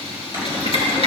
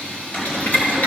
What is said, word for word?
(no speech)